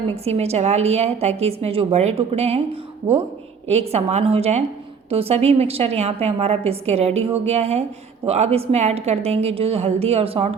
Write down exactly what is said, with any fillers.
Mixie में चला लिया है ताकि इसमें जो बड़े टुकड़े हैं वो एक समान हो जाएं। तो सभी मिक्सचर यहाँ पे हमारा पीस के रेडी हो गया है। तो अब इसमें ऐड कर देंगे जो हल्दी और सौंठ